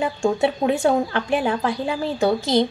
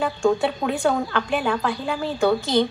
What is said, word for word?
लागतो तर पुढे जाऊन आपल्याला पाहायला मिळतं की